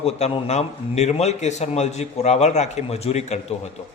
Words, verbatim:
પોતાનું નામ નિર્મલ કેસરમલજી કોરાવલ રાખી મજૂરી કરતો હતો.